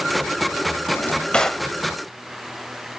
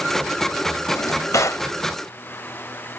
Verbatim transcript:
(no speech)